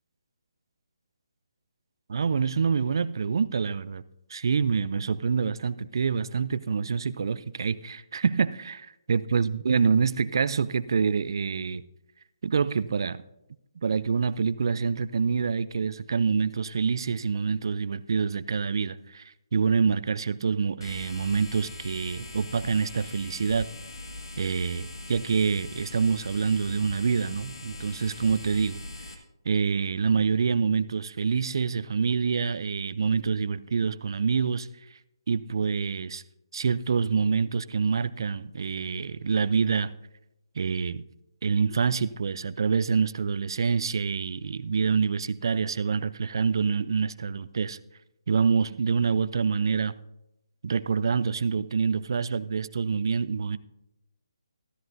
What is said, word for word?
Ah, bueno, es una muy buena pregunta, la verdad. Sí, me, me sorprende bastante. Tiene bastante información psicológica ahí. Eh, pues bueno, en este caso, ¿qué te diré? Eh, yo creo que para, para que una película sea entretenida hay que destacar momentos felices y momentos divertidos de cada vida. Y bueno, enmarcar ciertos mo- eh, momentos que opacan esta felicidad, eh, ya que estamos hablando de una vida, ¿no? Entonces, como te digo, eh, la mayoría momentos felices de familia, eh, momentos divertidos con amigos y pues ciertos momentos que marcan eh, la vida eh, en la infancia y pues a través de nuestra adolescencia y vida universitaria se van reflejando en en nuestra adultez y vamos de una u otra manera recordando, haciendo, teniendo flashback de estos momen- momentos